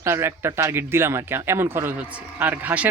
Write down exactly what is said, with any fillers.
আপনার একটা টার্গেট দিলাম আর কি, এমন খরচ হচ্ছে। আর ঘাসের